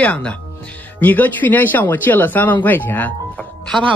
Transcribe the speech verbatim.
这样的，你哥去年向我借了三万块钱，他怕